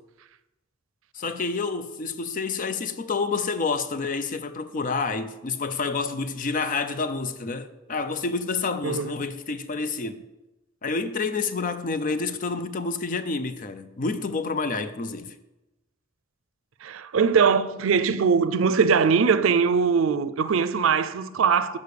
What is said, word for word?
Só que aí eu escutei isso, aí você escuta uma, você gosta, né? Aí você vai procurar. Aí no Spotify eu gosto muito de ir na rádio da música, né? Ah, gostei muito dessa música, vamos Uhum. ver o que que tem de parecido. Aí eu entrei nesse buraco negro aí, tô escutando muita música de anime, cara. Muito bom pra malhar, inclusive. Ou então, porque, tipo, de música de anime eu tenho. Eu conheço mais os clássicos.